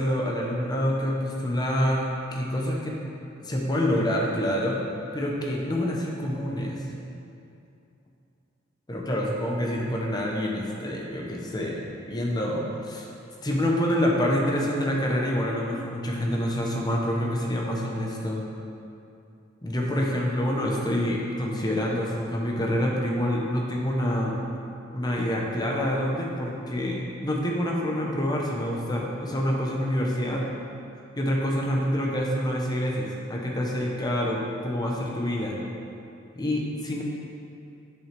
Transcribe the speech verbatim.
A la nueva capítulo que cosas que se pueden lograr, claro, pero que no van a ser comunes. Pero claro, supongo que si ponen a alguien, este, yo qué sé, viendo. Siempre me ponen la parte interesante de la carrera y bueno, a lo mejor mucha gente no se va a asomar, pero creo que sería más honesto. Yo, por ejemplo, bueno, estoy considerando hacer un cambio de carrera, pero igual no tengo una, una idea clara de dónde, porque no tengo una forma de probar si me gusta. O sea, una cosa es la universidad y otra cosa es realmente lo que haces una vez egreses, a qué te vas a dedicar o cómo va a ser tu vida. Y si